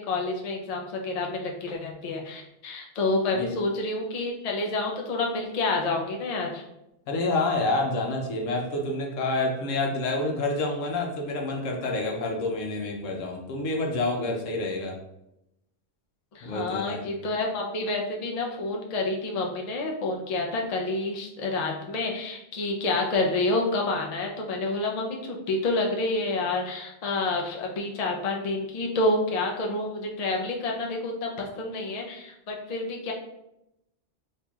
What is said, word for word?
College में exams वग़ैरह में लगी रहती है, तो मैं भी जी। सोच रही हूँ कि चले जाऊँ तो थोड़ा मिल के आ जाऊँगी ना यार। अरे हाँ यार, जाना चाहिए। मैं अब तो तुमने कहा, तुमने याद दिलाया, वो घर जाऊंगा ना तो मेरा मन करता रहेगा हर दो महीने में एक बार जाऊं। तुम भी एक बार जाओ घर, सही रहेगा। वो तो हाँ है। ये तो है, मम्मी वैसे भी ना फोन करी थी, मम्मी ने फोन किया था कल ही श- रात में कि क्या कर रही हो, कब आना है। तो मैंने बोला मम्मी छुट्टी तो लग रही है यार, आ, अभी चार पांच दिन की, तो क्या करूँ, मुझे ट्रैवलिंग करना देखो उतना पसंद नहीं है, बट फिर भी क्या।